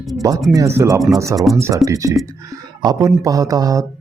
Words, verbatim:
बातमी असेल आपणा सर्वांसाठीची. आपण पाहत आहात